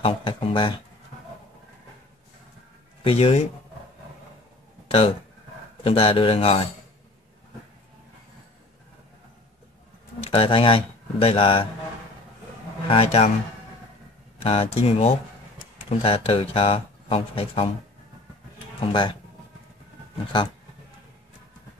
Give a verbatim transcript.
không hai không ba phía dưới từ chúng ta đưa ra ngoài. Đây thấy ngay đây là hai trăm chín mươi mốt, chúng ta trừ cho không phẩy không không ba không.